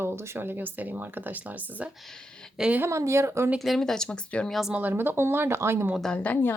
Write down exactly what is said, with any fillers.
oldu. Şöyle göstereyim arkadaşlar size. Ee, hemen diğer örneklerimi de açmak istiyorum, yazmalarımı da. Onlar da aynı modelden. Yani